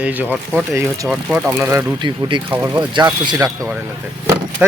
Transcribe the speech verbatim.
এই যে হটপট, এই হচ্ছে হটপট। আপনারা রুটি ফুটি খাবার যা খুশি রাখতে পারেন এতে।